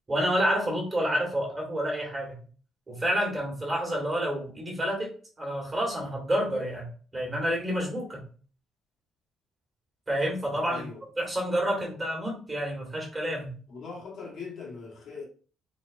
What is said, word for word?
وانا ولا عارف انط ولا عارف اوقفه ولا اي حاجه. وفعلا كان في لحظه اللي هو لو ايدي فلتت انا خلاص انا هتجرجر يعني، لان انا رجلي مشبوكه. فاهم؟ فطبعا ايوه. في حصان جرك انت مت يعني، ما فيهاش كلام. موضوع خطر جدا.